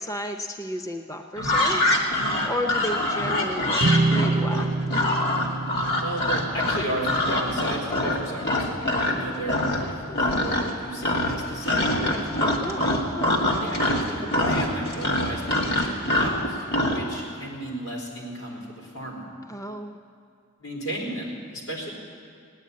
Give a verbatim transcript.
sides to using buffer zones, or do they generally work pretty well? Uh, actually, ours do downsides to buffer zones, which can mean less income for the farmer. Oh. Maintaining them, especially